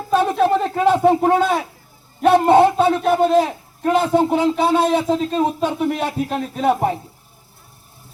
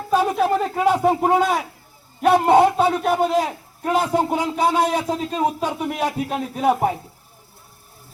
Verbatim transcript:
तालुक्यामध्ये क्रीडा संकुलन आहे, या मोहोळ तालुक्यामध्ये क्रीडा संकुलन का नाही याचं देखील उत्तर तुम्ही या ठिकाणी दिलं पाहिजे।